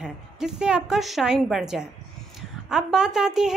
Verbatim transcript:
हैं जिससे आपका शाइन बढ़ जाए। अब बात आती है